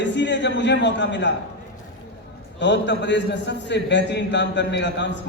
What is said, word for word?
इसीलिए जब मुझे मौका मिला तो उत्तर प्रदेश में सबसे बेहतरीन काम करने का काम